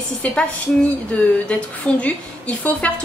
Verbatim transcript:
Si c'est pas fini d'être fondu, il faut faire